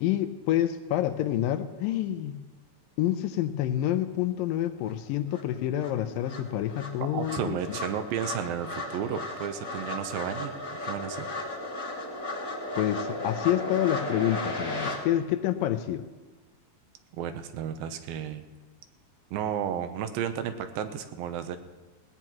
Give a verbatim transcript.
Y pues para terminar, un sesenta y nueve punto nueve por ciento prefiere abrazar a su pareja No, todos su los mecha no días. piensan en el futuro. Puede ser que un día no se bañe. ¿Qué van a hacer? Pues así han estado las preguntas, hermano. ¿Qué, qué te han parecido? Buenas, la verdad es que no, no estuvieron tan impactantes como las de él.